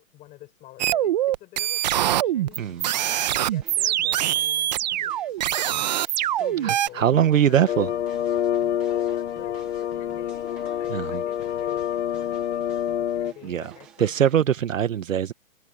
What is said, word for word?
one of the smaller. It's, it's a bit of a production to get there, but how long were you there for? Um, yeah, there's several different islands there, isn't